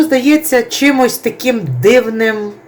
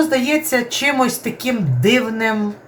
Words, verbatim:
Здається чимось таким дивним,